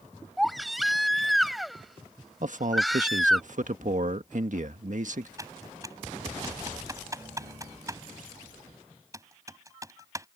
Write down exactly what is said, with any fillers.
A fall of fishes at Futtehpore, India, May sixteenth.